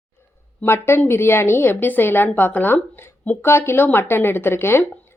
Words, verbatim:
Mutton biryani எப்படி செய்யலான்னு பார்க்கலாம். முக்கால் கிலோ மட்டன் எடுத்திருக்கேன்.